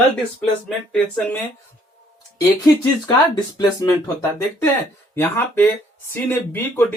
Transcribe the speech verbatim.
Displacement reaction में एक ही चीज का डिस्प्लेसमेंट होता है। देखते हैं यहाँ पे सी ने बी को